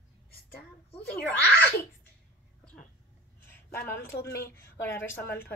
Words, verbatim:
Stop closing your eyes. My mom told me whenever someone puts